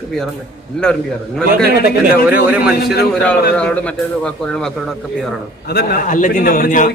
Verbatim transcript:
പിയറല്ലേ എല്ലാവരും പിയർ ഒരേ ഒരേ മനുഷ്യരും ഒരാളോട് മറ്റേ വാക്കുകളോടൊക്കെ പിയറാണ്.